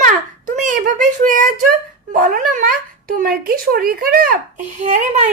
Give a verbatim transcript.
মা তুমি এভাবে শুয়ে আছো, বলো না মা তোমার কি শরীর খারাপ? হ্যাঁ রে মা